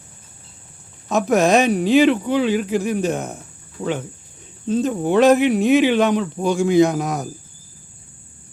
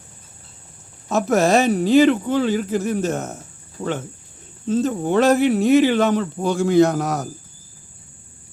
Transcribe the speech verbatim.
அப்போ நீருக்குள் இருக்கிறது இந்த உலகு. இந்த உலகு நீர் இல்லாமல் போகுமேயானால்